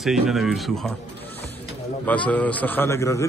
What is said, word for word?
से इन्होंने वीर सूखा बस सखा लग रहा